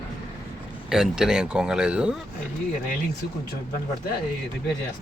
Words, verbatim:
ఎంత ఏం కొంగలేదు. రైలింగ్స్ కొంచెం ఇబ్బంది పడితే రిపేర్ చేస్తాం.